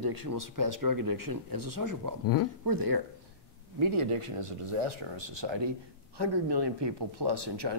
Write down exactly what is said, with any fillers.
addiction will surpass drug addiction as a social problem. Mm-hmm. We're there. Media addiction is a disaster in our society. one hundred million people plus in China